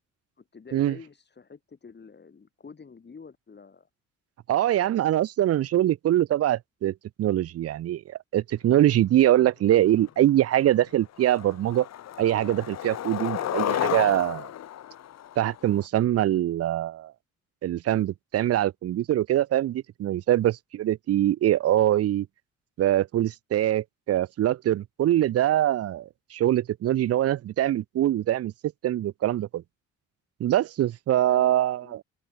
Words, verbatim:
كنت دا- امم دايس في حتة ال- الكودينج دي ولا؟ اه يا عم، انا اصلا انا شغلي كله تبع التكنولوجي. يعني التكنولوجي دي اقول لك اللي هي ايه، اي حاجه داخل فيها برمجه، اي حاجه داخل فيها كودينج، اي حاجه تحت مسمى ال- الفهم بتتعمل على الكمبيوتر وكده، فاهم؟ دي تكنولوجي، سايبر سكيورتي، اي اي، فول ستاك، فلاتر، كل ده شغل تكنولوجي، اللي هو ناس بتعمل كود وتعمل سيستمز والكلام ده كله. بس ف